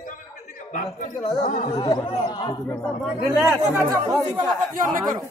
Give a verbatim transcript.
relax